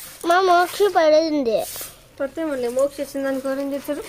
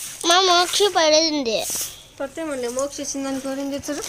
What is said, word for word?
మా మోక్షి పడింది. పడితే మళ్ళీ మోక్ష వచ్చిందని కూడా ఏం చేస్తారు?